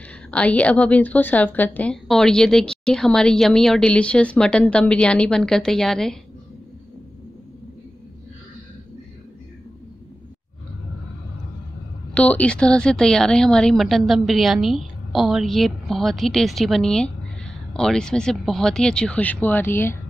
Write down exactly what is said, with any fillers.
आइए अब हम इसको सर्व करते हैं। और ये देखिए हमारी यमी और डिलीशियस मटन दम बिरयानी बनकर तैयार है। तो इस तरह से तैयार है हमारी मटन दम बिरयानी और ये बहुत ही टेस्टी बनी है और इसमें से बहुत ही अच्छी खुशबू आ रही है।